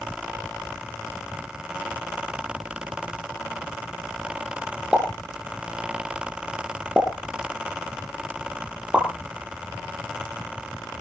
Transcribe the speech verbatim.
(no speech)